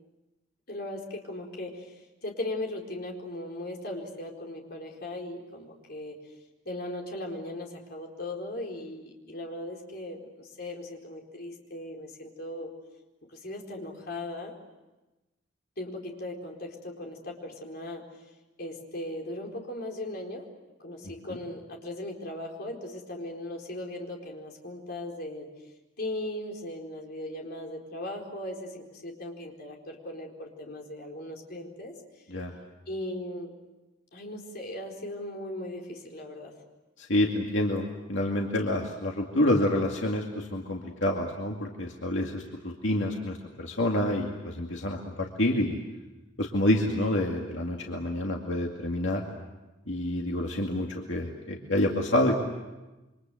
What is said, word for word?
Y la verdad es que como que ya tenía mi rutina como muy establecida con mi pareja y como que de la noche a la mañana se acabó todo y y la verdad es que, no sé, me siento muy triste, me siento inclusive hasta enojada. Doy un poquito de contexto con esta persona, este, duró un poco más de un año, lo conocí Ujú. con a través de mi trabajo, entonces también lo sigo viendo que en las juntas de Teams, en las videollamadas de trabajo, a veces inclusive tengo que interactuar con él por temas de algunos clientes Ya. y, ay, no sé, ha sido muy, muy difícil, la verdad. Sí, te entiendo. Finalmente, las las rupturas de relaciones, pues, son complicadas, ¿no? Porque estableces tus rutinas con esta persona y, pues, empiezan a compartir y, pues, como dices, ¿no? De de la noche a la mañana puede terminar. Y digo, lo siento mucho que que que haya pasado.